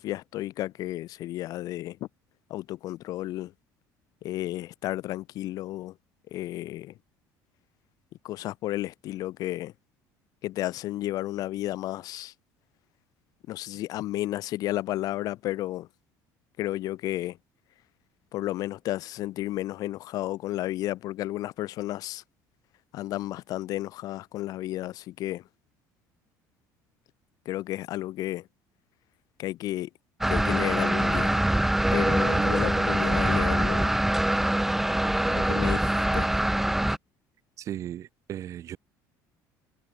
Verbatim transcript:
estoica que sería de autocontrol, eh, estar tranquilo, eh, y cosas por el estilo que, que te hacen llevar una vida más, no sé si amena sería la palabra, pero creo yo que por lo menos te hace sentir menos enojado con la vida, porque algunas personas andan bastante enojadas con la vida, así que creo que es algo que, que hay que, que hay que leer algún día. Pero bueno, como me dijiste, Sí, eh, yo